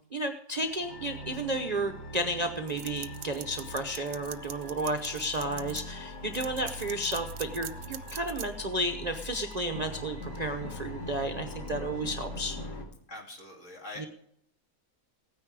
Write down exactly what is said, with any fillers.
You know, taking you even though you're getting up and maybe getting some fresh air or doing a little exercise, you're doing that for yourself, but you're you're kind of mentally, you know, physically and mentally preparing for your day, and I think that always helps. Absolutely. I